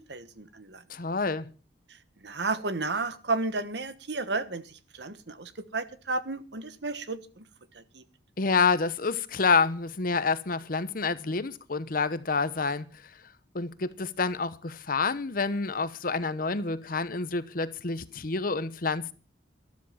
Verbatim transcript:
Felsen an Land. Toll. Nach und nach kommen dann mehr Tiere, wenn sich Pflanzen ausgebreitet haben und es mehr Schutz und Futter gibt. Ja, das ist klar. Müssen ja erstmal Pflanzen als Lebensgrundlage da sein. Und gibt es dann auch Gefahren, wenn auf so einer neuen Vulkaninsel plötzlich Tiere und Pflanzen